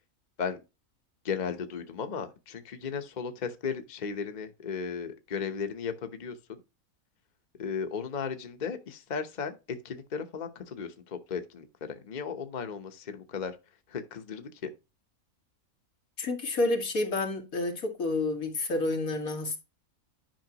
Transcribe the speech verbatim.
Ben genelde duydum ama çünkü yine solo task'leri şeylerini, eee, görevlerini yapabiliyorsun. Eee, onun haricinde istersen etkinliklere falan katılıyorsun, toplu etkinliklere. Niye o online olması seni bu kadar kızdırdı ki? Çünkü şöyle bir şey, ben, eee, çok, ııı, bilgisayar oyunlarına has